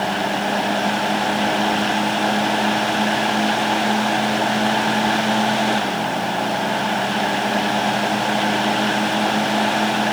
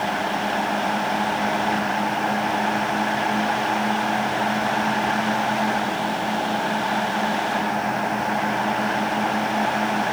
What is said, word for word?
(no speech)